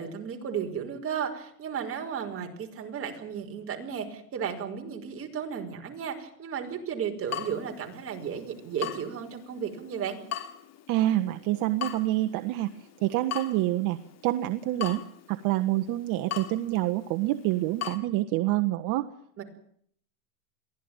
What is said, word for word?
tâm lý của điều dưỡng nữa cơ. Nhưng mà nếu mà ngoài cây xanh với lại không gian yên tĩnh nè, thì bạn còn biết những cái yếu tố nào nhỏ nha, nhưng mà giúp cho điều dưỡng dưỡng là cảm thấy là dễ dễ dễ chịu hơn trong công việc không vậy bạn? À, ngoài cây xanh với không gian yên tĩnh ha, thì có ánh sáng dịu nè, tranh ảnh thư giãn hoặc là mùi hương nhẹ từ tinh dầu á cũng giúp điều dưỡng cảm thấy dễ chịu hơn nữa. Mình